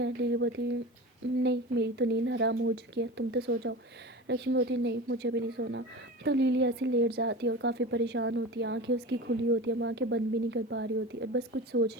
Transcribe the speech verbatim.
Lily बोलती नहीं, मेरी तो नींद हराम हो चुकी है, तुम तो सो जाओ। लक्ष्मी बोलती नहीं, मुझे भी नहीं सोना। तो लिली ऐसे लेट जाती है और काफ़ी परेशान होती है, आंखें उसकी खुली होती है, वो आंखें बंद भी नहीं कर पा रही होती और बस कुछ सोच